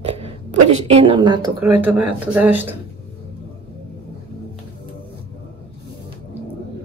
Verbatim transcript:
Vagyis én nem látok rajta változást.